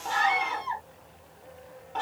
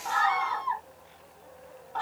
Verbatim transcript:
(no speech)